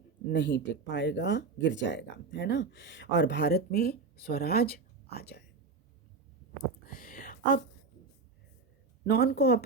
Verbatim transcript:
नहीं टिक पाएगा, गिर जाएगा, है ना, और भारत में स्वराज आ जाए। अब नॉन कोऑपरेटिव